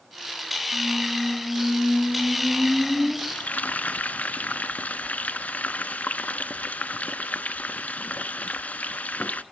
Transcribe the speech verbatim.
(no speech)